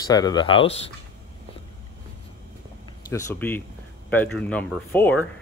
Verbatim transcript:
Side of the house. This will be bedroom number four.